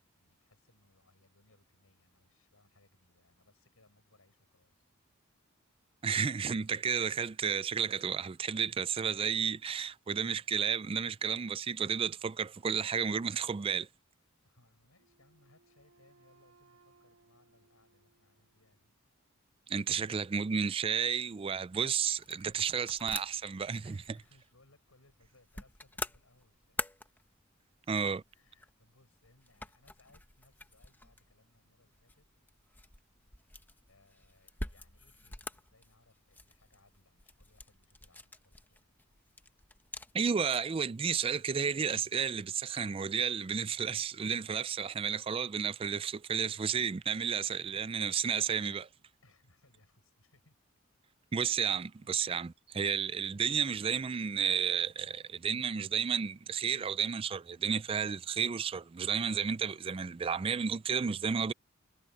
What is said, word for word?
تحس انه هي الدنيا روتينيه، انا مش بعمل حاجه جديده، انا بس كده مجبر اعيش وخلاص. انت كده دخلت، شكلك هتبقى بتحب ترسمها زيي. وده مش كلام، ده مش كلام بسيط، وتبدأ تفكر في كل حاجة من غير ما تاخد بالك. ماشي يا عم، هات شاي تاني يلا وسيبني افكر في معنى القعده اللي احنا قاعدين فيها دي. انت شكلك مدمن شاي، وهتبص انت تشتغل صناعي احسن بقى. مش بقول لك كل الفلس- الفلاسفه بتوع القهوه. اه. طب بص يعني انا سالت نفسي سؤال بعد كلامنا المره اللي فاتت. آه يعني ايه فلوس، وازاي نعرف ان حاجه عادله، مش كل واحد بيشوف العدل بس يعني. ايوه ايوه، اديني سؤال كده. هي دي الاسئله اللي بتسخن المواضيع اللي بين الفلاسفه بين الفلاسفه. احنا بقينا خلاص بقينا فلس- فيلسوفين. نعمل لي أسئلة، نعمل نفسنا اسامي بقى. الفلسفيه. بص يا عم، بص يا عم، هي ال- الدنيا مش دايما آه، الدنيا مش دايما خير او دايما شر. هي الدنيا فيها الخير والشر، مش دايما زي ما انت زي ما بالعاميه بنقول كده، مش دايما